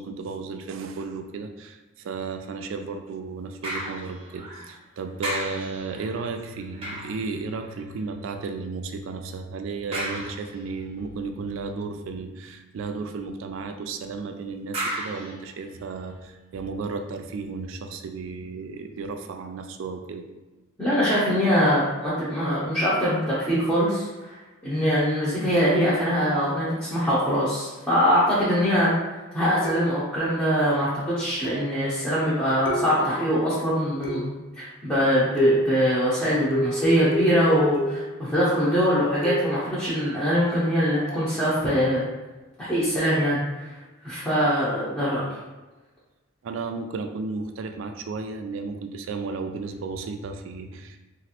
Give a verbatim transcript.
كنت بوظ الفيلم كله وكده. ف... فأنا شايف برضه نفس وجهة نظرك وكده. طب آه، إيه رأيك في إيه إيه رأيك في القيمة بتاعة الموسيقى نفسها؟ هل هي هل أنت شايف إن ممكن يكون لها دور في ال... لها دور في المجتمعات والسلام ما بين الناس وكده، ولا أنت شايفها هي مجرد ترفيه وإن الشخص بي... بيرفع عن نفسه أو كده؟ لا انا شايف ان هي ما ت- ما- مش اكتر من ترفيه خالص. ان إن المزيكا هي هي اخرها اغنيه انت تسمعها وخلاص، فاعتقد ان هي تحقق سلام او الكلام ده ما اعتقدش، لان السلام بيبقى صعب تحقيقه اصلا من ب... ب... بوسائل دبلوماسيه كبيره و... وتدخل دول وحاجات، فما اعتقدش ان الاغاني ممكن هي اللي تكون السبب في تحقيق السلام يعني. فده رأيي. أنا ممكن أكون مختلف معاك شوية، إن هي ممكن تساهم ولو بنسبة بسيطة في